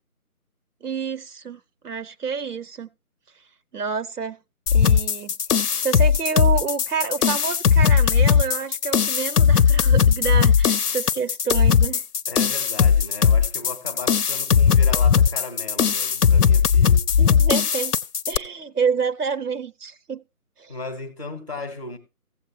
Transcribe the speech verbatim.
Isso, acho que é isso. Nossa, e eu sei que o o cara o famoso caramelo, eu acho que é o que menos dá pra dar essas questões, né. É verdade, né, eu acho que eu vou acabar ficando com um vira-lata caramelo mesmo pra minha filha. Exatamente. Mas então tá, Ju.